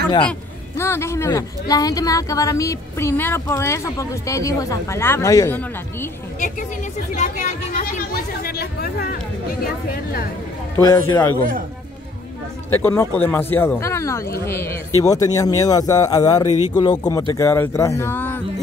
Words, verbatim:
¿Por qué? No, déjeme hablar. Sí. La gente me va a acabar a mí primero por eso, porque usted dijo esas palabras no, y yo, yo no las dije. Es que sin necesidad que alguien más te impulse a hacer las cosas, hay que hacerlas. Te voy a decir algo. Te conozco demasiado. Pero no dije eso. Y vos tenías miedo a, a dar ridículo como te quedara el traje. No.